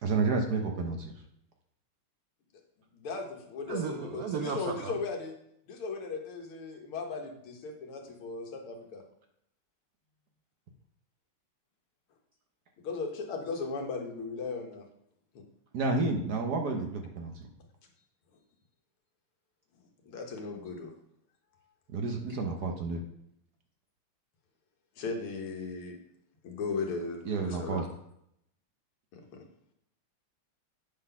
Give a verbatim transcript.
As a Nigerian, make up penalties. That's what that's, that's, the, that's this, the one, this one where they this one where they tell you say Imam Malik they set penalty for South Africa. Because of because of Imam Malik we rely on now. Now him now what about the play penalty? That's a no good though. No, this this one apart on it. Should he go with the yeah apart?